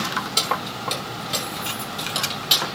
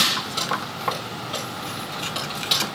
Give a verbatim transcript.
(no speech)